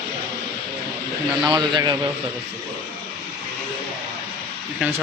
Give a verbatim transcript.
নামাজের জায়গার ব্যবস্থা করছে এখানে।